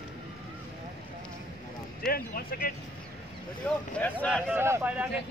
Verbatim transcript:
Change, one second. Yes, sir.